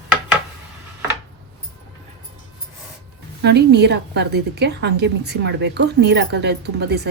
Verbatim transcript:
ನೋಡಿ. ನೀರು ಹಾಕ್ಬಾರ್ದು ಇದಕ್ಕೆ, ಹಾಗೆ ಮಿಕ್ಸಿ ಮಾಡಬೇಕು. ನೀರು ಹಾಕಿದ್ರೆ ತುಂಬ ದಿವಸ